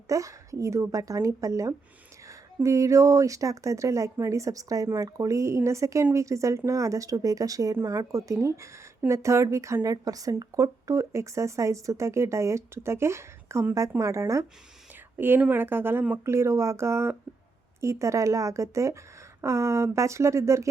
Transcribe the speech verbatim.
ಮತ್ತು ಇದು ಬಟಾಣಿ ಪಲ್ಯ. ವಿಡಿಯೋ ಇಷ್ಟ ಆಗ್ತಾಯಿದ್ರೆ ಲೈಕ್ ಮಾಡಿ, ಸಬ್ಸ್ಕ್ರೈಬ್ ಮಾಡ್ಕೊಳ್ಳಿ. ಇನ್ನು ಸೆಕೆಂಡ್ ವೀಕ್ ರಿಸಲ್ಟ್ನ ಆದಷ್ಟು ಬೇಗ ಶೇರ್ ಮಾಡ್ಕೋತೀನಿ. ಇನ್ನು ಥರ್ಡ್ ವೀಕ್ ಹಂಡ್ರೆಡ್ ಪರ್ಸೆಂಟ್ ಕೊಟ್ಟು ಎಕ್ಸಸೈಸ್ ಜೊತೆಗೆ ಡಯಟ್ ಜೊತೆಗೆ ಕಮ್ ಬ್ಯಾಕ್ ಮಾಡೋಣ. ಏನು ಮಾಡೋಕ್ಕಾಗಲ್ಲ, ಮಕ್ಕಳಿರುವಾಗ ಈ ಥರ ಎಲ್ಲ ಆಗುತ್ತೆ. ಬ್ಯಾಚುಲರ್ ಇದ್ದವ್ರಿಗೆ